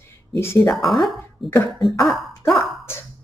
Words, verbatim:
You see the R, G and A, got.